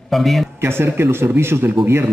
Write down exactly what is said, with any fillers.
También que hacer que los servicios del gobierno